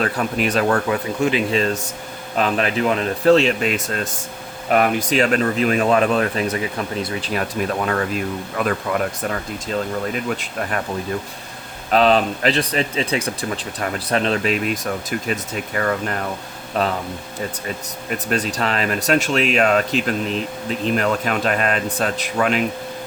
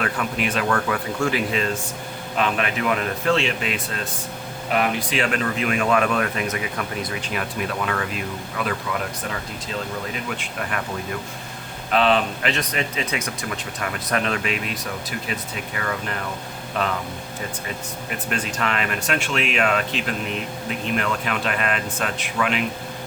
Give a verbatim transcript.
Other companies I work with, including his, um, that I do on an affiliate basis. Um, you see I've been reviewing a lot of other things. I get companies reaching out to me that want to review other products that aren't detailing related, which I happily do. Um, I just, it, it takes up too much of a time. I just had another baby, so two kids to take care of now. Um, it's, it's, it's busy time, and essentially uh, keeping the, the email account I had and such running